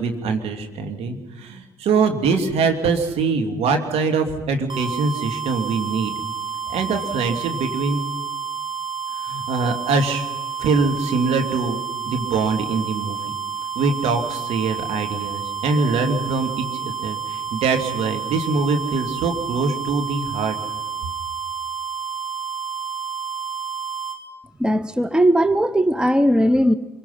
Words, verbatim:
with understanding. So this helps us see what kind of education system we need, and the friendship between uh, us feel similar to the bond in the movie. We talk, share ideas, and learn from each other. That's why this movie feels so close to the heart. That's true. And one more thing I really